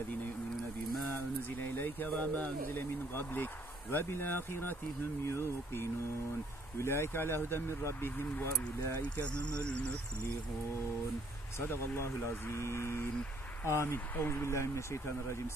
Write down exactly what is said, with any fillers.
الذين يؤمنون بما أنزل إليك وما أنزل من قبلك وبالآخرة هم يوقنون أولئك على هدى من ربهم وأولئك هم المفلحون. صدق الله العظيم. آمين. أعوذ بالله من الشيطان الرجيم.